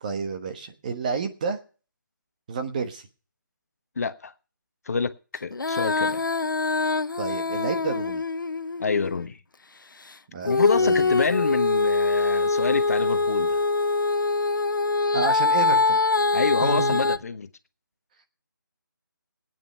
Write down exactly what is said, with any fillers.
طيب يا باشا، اللعيب ده فان بيرسي. لأ، فاضل لك سؤال كمان. طيب اللعيب ده روني. أيوه روني. المفروض أصلًا كانت تبان من سؤالي بتاع ليفربول ده. آه عشان إيفرتون. أيوه هو أصلًا بدأ في إيفرتون.